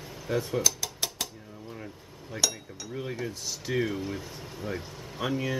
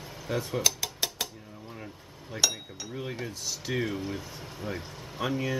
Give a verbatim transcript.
That's what, you know, I want to like make a really good stew with like onion